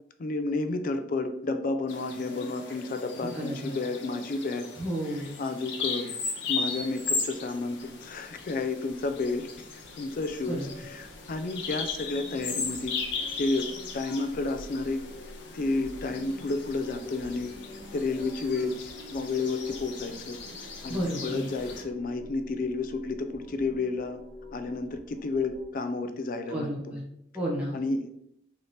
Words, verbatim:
ने नेहमी धडपड, डब्बा बनवा, हे बनवा, तुमचा डब्बा, तुमची बॅग, माझी बॅग, हो. अजूक अ, माझ्या मेकअपचं सामान, तुमचं काय, तुमचा बेल्ट, तुमचा शूज बरोबर. आणि या सगळ्या तयारीमध्ये ते टाईमाकडे असणारे ते टाईम पुढं-पुढं जातोय आणि ते रेल्वेची वेळ मग वेळेवरती पोहोचायचं आणि ते बरोबर. पळत जायचं. माहीत नाही ती रेल्वे सुटली तर पुढची रेल्वेला आल्यानंतर किती वेळ कामावरती जायला लागतो बरोबर. हो ना. आणि